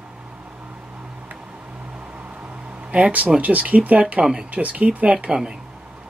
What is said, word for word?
Excellent. Just keep that coming. Just keep that coming.